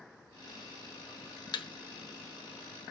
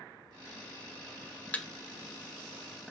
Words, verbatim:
(no speech)